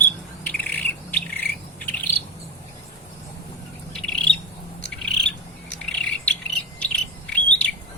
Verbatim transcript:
(no speech)